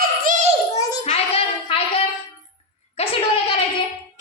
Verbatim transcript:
हाय कर हाय कर कसे डोळे करायचे